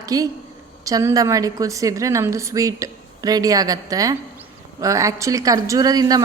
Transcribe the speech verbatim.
ಹಾಕಿ ಚಂದ ಮಾಡಿ ಕುದಿಸಿದ್ರೆ ನಮ್ಮದು ಸ್ವೀಟ್ ರೆಡಿ ಆಗತ್ತೆ. ಆ್ಯಕ್ಚುಲಿ ಖರ್ಜೂರದಿಂದ